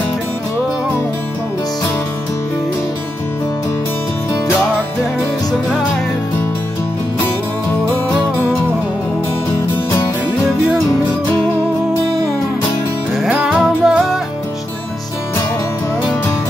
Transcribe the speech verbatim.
There's a light, oh, and if you knew how much this